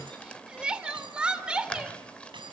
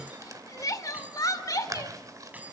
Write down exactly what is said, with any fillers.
They don't love me.